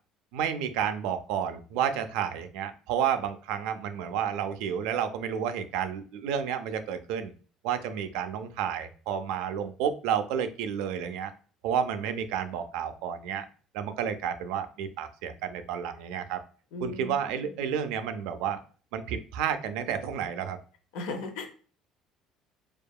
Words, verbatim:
ไม่มีการบอกก่อนว่าจะถ่ายอย่างเงี้ยเพราะว่าบางครั้งอะมันเหมือนว่าเราหิวแล้วเราก็ไม่รู้ว่าเหตุการณ์เรื่องเนี้ยมันจะเกิดขึ้นว่าจะมีการต้องถ่ายพอมาลงปุ๊บเราก็เลยกินเลยไรเงี้ยเพราะว่ามันไม่มีการบอกกล่าวก่อนเงี้ยแล้วมันก็เลยกลายเป็นว่ามีปากเสียงกันในตอนหลังอย่างเงี้ยครับอืคุณคิดว่าไอ้ม รไอ้เรื่องเนี้ยมันแบบว่ามันผิดพลาดกันตั้งแต่ตรงไหนเหรอครับ